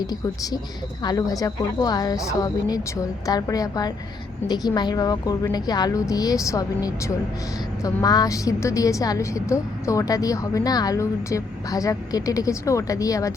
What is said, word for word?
Ready করছি, আলু ভাজা করব আর সয়াবিনের ঝোল। তারপরে আবার দেখি মাহির বাবা করবে নাকি আলু দিয়ে সয়াবিনের ঝোল। তো মা সিদ্ধ দিয়েছে আলু সিদ্ধ, তো ওটা দিয়ে হবে না, আলু যে ভাজা কেটে রেখেছিল ওটা দিয়ে আবার